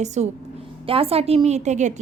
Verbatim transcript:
Soup. त्यासाठी मी इथे घेतले